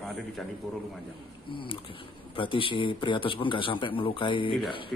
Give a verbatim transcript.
ada di Candi Borobudur Lumajang. Hmm, Oke. Okay. Berarti si pria tersebut nggak sampai melukai? Tidak.